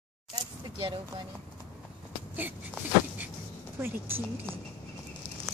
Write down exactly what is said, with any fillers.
That's the ghetto bunny. What a cutie.